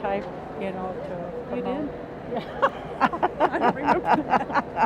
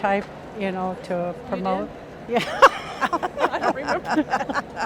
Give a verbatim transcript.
type, you know, to promote. Yeah. I don't remember.